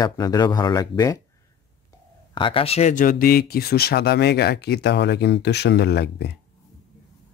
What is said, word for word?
আপনাদেরও ভালো লাগবে। আকাশে যদি কিছু সাদা মেঘ আঁকি তাহলে কিন্তু সুন্দর লাগবে।